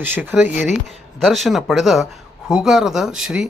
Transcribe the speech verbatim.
ಶಿಖರ ಏರಿ ದರ್ಶನ ಪಡೆದ ಹೂಗಾರದ ಶ್ರೀ